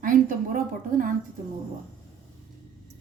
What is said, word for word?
ஐநூற்றம்பது ரூபா போட்டது நானூற்றி தொண்ணூறுரூவா.